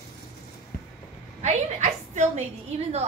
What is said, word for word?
I even I still made it, even though